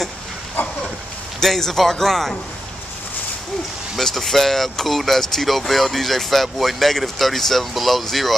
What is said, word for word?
Days of our grind. Mister Fab, Cool Nuts, Tito Bell, D J Fat Boy, negative thirty-seven below zero.